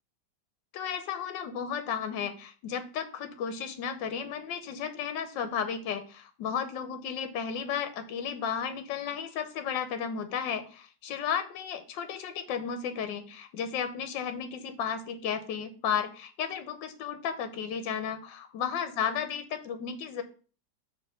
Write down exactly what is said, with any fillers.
तो ऐसा होना बहुत आम है। जब तक खुद कोशिश न करें, मन में झिझक रहना स्वाभाविक है। बहुत लोगों के लिए पहली बार अकेले बाहर निकलना ही सबसे बड़ा कदम होता है। शुरुआत में छोटे-छोटे कदमों से करें, जैसे अपने शहर में किसी पास के कैफे, पार्क या फिर बुक स्टोर तक अकेले जाना। वहां ज्यादा देर तक रुकने की जरूरत